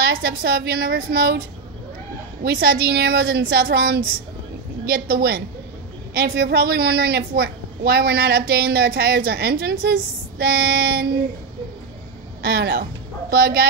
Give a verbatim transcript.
Last episode of Universe Mode, we saw Dean Ambrose and Seth Rollins get the win. And if you're probably wondering if we're, why we're not updating their attires or entrances, then I don't know. But guys,